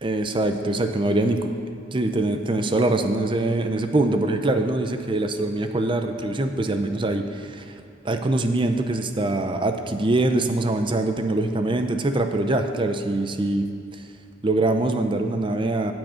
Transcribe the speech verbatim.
Exacto, exacto, no habría ni... cu- Sí, tenés, tenés toda la razón en ese, en ese punto, porque claro, uno dice que la astronomía, ¿cuál es la retribución? Pues si al menos hay, hay conocimiento que se está adquiriendo, estamos avanzando tecnológicamente, etcétera, pero ya, claro, si, si logramos mandar una nave a